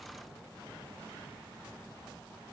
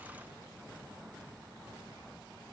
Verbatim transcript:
(no speech)